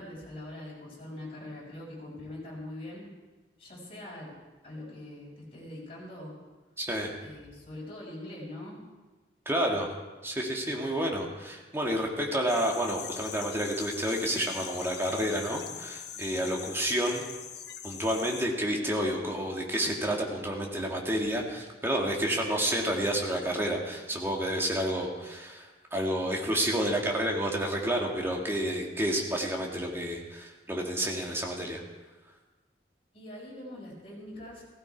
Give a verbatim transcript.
a la hora de cursar una carrera. Creo que complementan muy bien, ya sea a lo que te estés dedicando, Sí. eh, sobre todo el inglés, ¿no? Claro, sí, sí, sí, muy bueno. Bueno, y respecto a la, bueno, justamente a la materia que tuviste hoy, que se llama como la carrera, ¿no? Eh, a locución, puntualmente, ¿qué viste hoy? O, o de qué se trata puntualmente la materia. Perdón, es que yo no sé en realidad sobre la carrera. Supongo que debe ser algo, algo exclusivo de la carrera que vos tenés re claro, pero ¿qué, qué es básicamente lo que, lo que te enseñan en esa materia? Y ahí vemos las técnicas